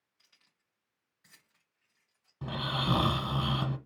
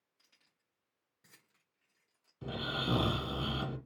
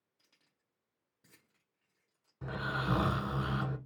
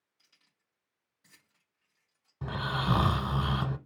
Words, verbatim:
(no speech)